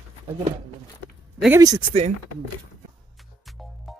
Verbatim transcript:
They gave you sixteen. Mm.